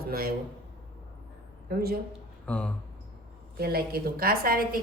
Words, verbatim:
નો આવ્યો સમજો હા પેલા કીધું કાસ આવે તે